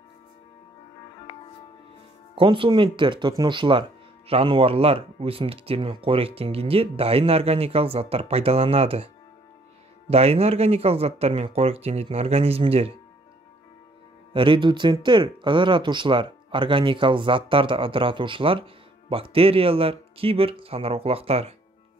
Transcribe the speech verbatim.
Консументтер, тұтынушылар, жануарлар, өсімдіктер мен қоректенгенде дайын органикалық заттар пайдаланады. Дайын органикалық заттар мен қоректенетін организмдер. Редуценттер, ыдыратушылар, органикалық заттарды ыдыратушылар, бактериялар, кейбір санаруқлақтар.